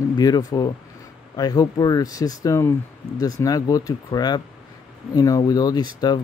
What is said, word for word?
beautiful. I hope our system does not go to crap, you know, with all this stuff